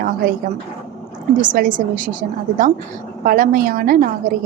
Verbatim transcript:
நாகரிகம். This Vel is a vision. அதுதான் பழமையான நாகரிகம்.